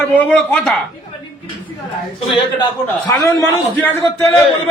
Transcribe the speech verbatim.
বড় বড় কথা সাধারণ মানুষ জিজ্ঞাসা করতে হলে